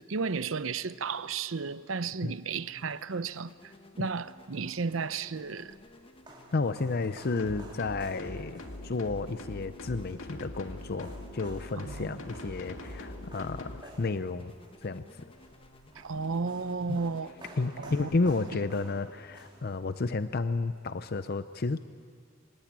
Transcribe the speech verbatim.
因为你说你是导师，但是你没开课程，那你现在是？那我现在是在做一些自媒体的工作，就分享一些呃内容这样子。哦。因因为因为我觉得呢，呃，我之前当导师的时候，其实